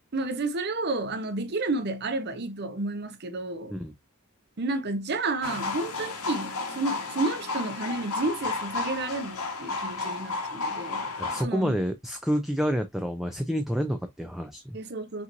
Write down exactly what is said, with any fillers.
まあ別にそれをあのできるのであればいいとは思いますけど、うん、なんかじゃあ本当にその、その人のために人生捧げられるのっていう気持ちになっているので、そこまで救う気があるやったらお前責任取れんのかっていう話。えそうそう